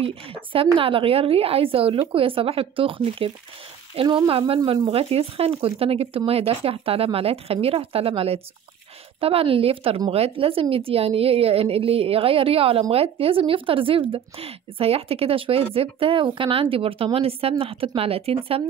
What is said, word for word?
سمنه على غيار ريق. عايزه اقول لكم يا صباح التخن كده. المهم عمال ما المغات يسخن كنت انا جبت ميه دافيه، حطيت عليها معلقه خميره، حطيت عليها معلقه سكر. طبعا اللي يفطر مغات لازم يت يعني, يعني اللي يغير ريقه على مغات لازم يفطر زبده. سيحت كده شويه زبده، وكان عندي برطمان السمنه حطيت معلقتين سمنه